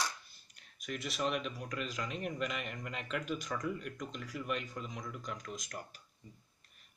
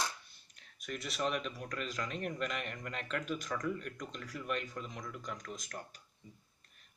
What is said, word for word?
So you just saw that the motor is running, and when I and when I cut the throttle, it took a little while for the motor to come to a stop.